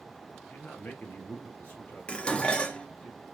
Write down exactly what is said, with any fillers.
You're not making me move this.